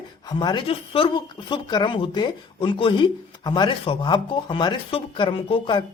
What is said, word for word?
हमारे जो शुभ शुभ कर्म होते हैं उनको ही, हमारे स्वभाव को, हमारे शुभ कर्म को का